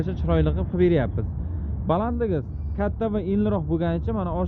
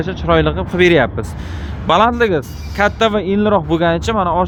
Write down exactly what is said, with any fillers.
chiroyli qilib beryapmiz. Balandligi katta va enliroq bo'lganicha mana